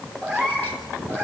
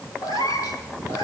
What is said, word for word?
(no speech)